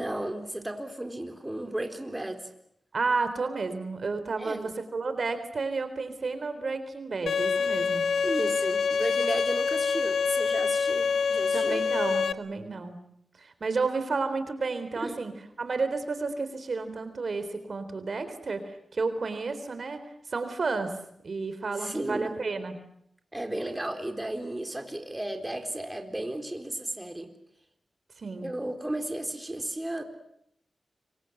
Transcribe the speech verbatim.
Não, você tá confundindo com Breaking Bad. Ah, tô mesmo. Eu tava. Você falou Dexter e eu pensei no Breaking Bad, isso mesmo. Isso, Breaking Bad eu nunca assisti. Você já assistiu? Já Também assistiu? não, também não. Mas já ouvi falar muito bem. Então, assim, a maioria das pessoas que assistiram tanto esse quanto o Dexter, que eu conheço, né, são fãs e falam que vale a Sim. pena. É bem legal. E daí, só que é, Dexter é bem antiga essa série. Eu Sim. comecei a assistir esse ano.